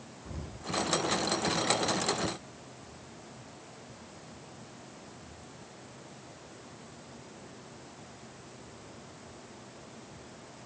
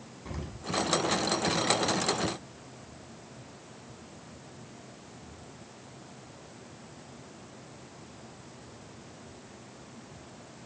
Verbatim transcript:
(no speech)